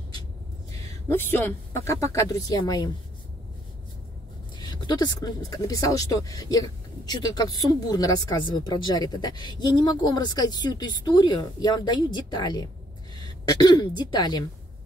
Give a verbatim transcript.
Ну все, пока-пока, друзья мои. Кто-то написал, что я что-то как сумбурно рассказываю про Джареда, да? Я не могу вам рассказать всю эту историю, я вам даю детали. Детали.